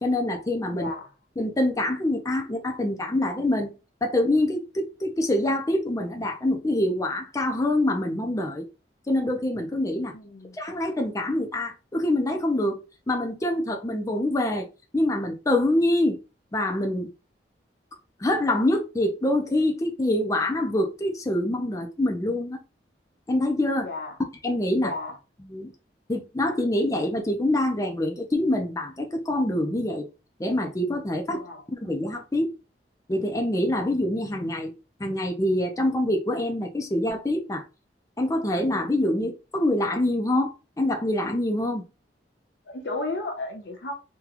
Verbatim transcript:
Cho nên là khi mà mình yeah. mình tình cảm với người ta, người ta tình cảm lại với mình, và tự nhiên cái cái cái, cái sự giao tiếp của mình nó đạt đến một cái hiệu quả cao hơn mà mình mong đợi. Cho nên đôi khi mình cứ nghĩ là ráng lấy tình cảm người ta, đôi khi mình lấy không được, mà mình chân thật, mình vụng về, nhưng mà mình tự nhiên và mình hết lòng nhất thì đôi khi cái hiệu quả nó vượt cái sự mong đợi của mình luôn á. Em thấy chưa? Yeah. Em nghĩ là yeah. thì đó, chị nghĩ vậy, và chị cũng đang rèn luyện cho chính mình bằng cái cái con đường như vậy để mà chị có thể phát triển về giao tiếp. Vậy thì em nghĩ là ví dụ như hàng ngày hàng ngày thì trong công việc của em là cái sự giao tiếp là em có thể là ví dụ như có người lạ nhiều không? Em gặp người lạ nhiều không? Chủ yếu vậy không?